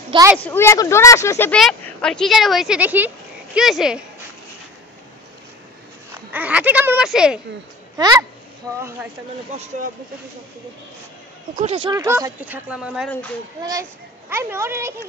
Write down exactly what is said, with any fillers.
guys ওই এখন ডোরা আসলো চেপে আর কি জানে হয়েছে দেখি কি হয়েছে হাতে কামড় মারছে হ্যাঁ হ্যাঁ গাইস মানে কষ্ট আপনি কষ্ট কোথায় চলো তো একটু থাকলাম আর মাইরা দিতে গাইস আই মে ওরে রেখে